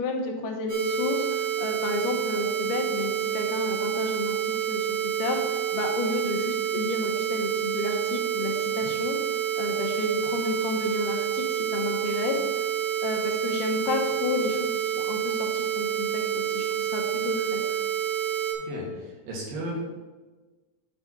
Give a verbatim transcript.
Même de croiser les sources, heu, par exemple, heu, c'est bête, mais si quelqu'un, heu, partage un article sur Twitter, bah, au lieu de juste lire, tu sais, le titre de l'article ou la citation, heu, bah, je vais prendre le temps de lire l'article si ça m'intéresse, heu, parce que j'aime pas trop les choses qui sont un peu sorties de son contexte aussi, je trouve ça plutôt traître. OK. Est-ce que